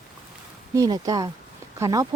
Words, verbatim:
นี่แหละจ้าขันเอา